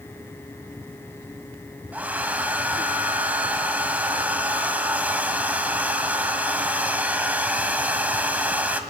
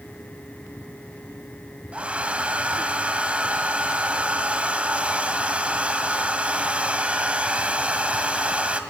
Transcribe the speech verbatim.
(no speech)